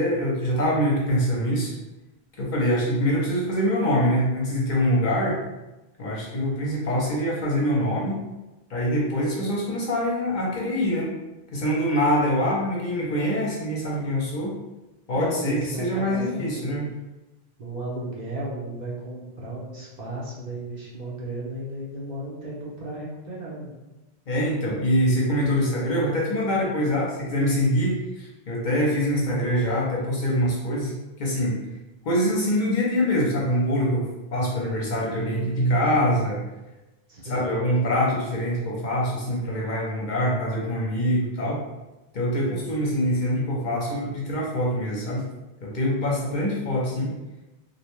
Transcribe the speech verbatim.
Eu já tava meio que pensando nisso, que eu falei, acho que primeiro eu preciso fazer meu nome, né? Antes de ter um lugar, eu acho que o principal seria fazer meu nome, para aí depois as pessoas começarem a querer ir, né? Porque senão do nada eu abro, ninguém me conhece, ninguém sabe quem eu sou. Pode ser que Você vai seja ficar mais difícil, pensando né? no aluguel, ou vai comprar um espaço, vai investir uma grana e daí demora um tempo para recuperar, né? É, então. E você comentou do Instagram, eu vou até te mandar depois lá, se você quiser me seguir. Eu até fiz no Instagram já, até postei algumas coisas. Que assim, coisas assim do dia a dia mesmo, sabe? Um bolo que eu faço para aniversário de alguém aqui de casa, sabe? Sei. Algum prato diferente que eu faço, assim, para levar em algum lugar, na casa de algum amigo e tal. Então eu tenho costume, assim, sempre que eu faço, de tirar foto mesmo, sabe? Eu tenho bastante foto, assim.